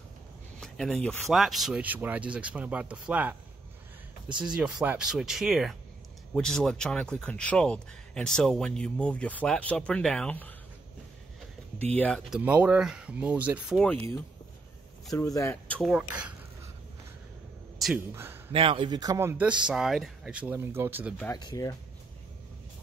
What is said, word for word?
And then your flap switch, what I just explained about the flap, this is your flap switch here, which is electronically controlled. And so when you move your flaps up and down, the uh, the motor moves it for you through that torque tube. Now, if you come on this side, actually let me go to the back here.